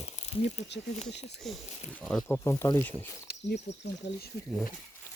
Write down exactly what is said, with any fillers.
Nie, poczekaj, to się schyli. Ale poplątaliśmy się. Nie poplątaliśmy. Nie.